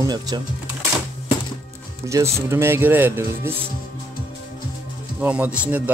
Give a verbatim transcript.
yapacağım. Bu cihazı sürdürmeye göre ayarlıyoruz biz. Normalde içinde